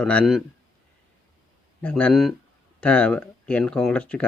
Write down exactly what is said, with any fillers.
ท่านั้นดังนั้นถ้าเหรียญของรัชกาล